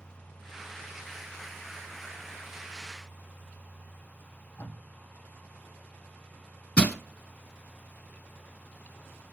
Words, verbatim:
(no speech)